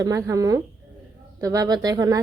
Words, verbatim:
মাখামো। তো বাবা তো এখন